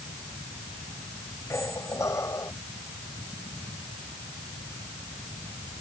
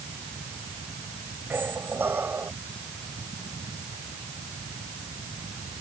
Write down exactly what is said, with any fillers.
(no speech)